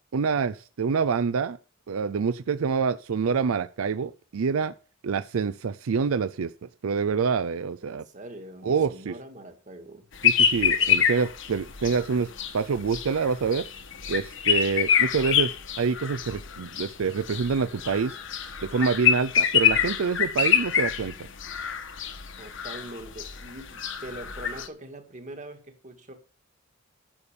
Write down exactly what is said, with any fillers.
una, este, una banda eh, de música que se llamaba Sonora Maracaibo y era la sensación de las fiestas, pero de verdad, eh, o ¿En sea, serio? oh, sí, Sonora Maracaibo. sí, sí, sí, el que tengas, tengas un espacio, búscala, vas a ver. Este, muchas veces hay cosas que re- este, representan a tu país de forma bien alta, pero la gente de ese país no se da cuenta. Totalmente. Y te lo prometo que es la primera vez que escucho